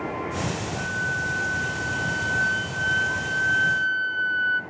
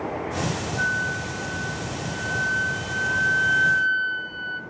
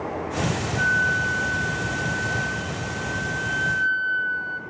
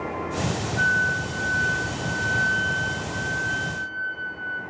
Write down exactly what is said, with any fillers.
(no speech)